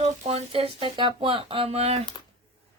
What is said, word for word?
পঞ্চাশ টাকা আপু আমার